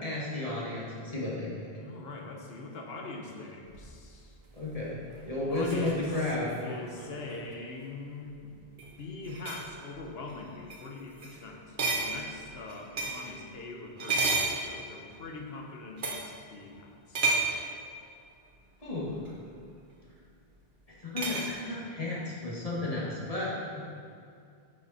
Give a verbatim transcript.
Ask the audience and see what they think. All right, let's see what the audience thinks. Okay. The old wisdom of the crowd is saying B hats overwhelmingly, forty-eight percent. Next uh, one is A with thirty percent. So they're pretty confident it's B hats. Ooh. I thought, I thought hats was something else, but